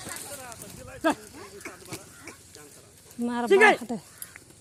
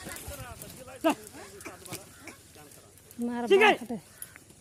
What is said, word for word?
मार